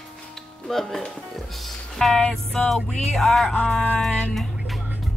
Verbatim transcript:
Love it. Yes. Guys, so we are on